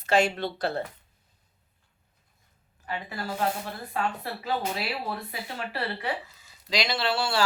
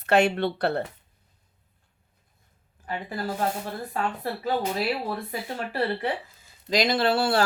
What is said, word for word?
Sky blue colour. அடுத்து நம்ம பார்க்க போகிறது சாஃப்ட் சில்கில் ஒரே ஒரு செட்டு மட்டும் இருக்குது. வேணுங்கிறவங்க உங்கள்